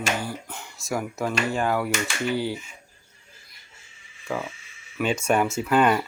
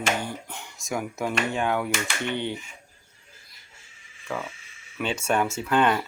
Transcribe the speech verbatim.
นี้ส่วนตัวนี้ยาวอยู่ที่ก็เมตรสามสิบห้า